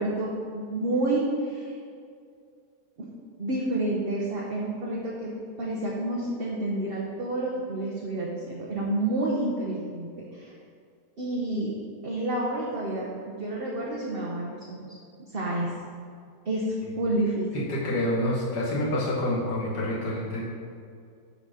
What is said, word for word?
Muy diferente, o sea, era un perrito que parecía como si te entendiera todo lo que tú le estuvieras diciendo. Era muy inteligente y es la única vida. Yo lo recuerdo y se me aguan los ojos. O sea, es, es full Y difícil. te creo, ¿no? Así me pasó con, con mi perrito.